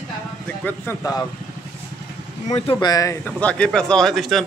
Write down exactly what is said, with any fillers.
cinquenta centavos. Muito bem, estamos aqui, pessoal, registrando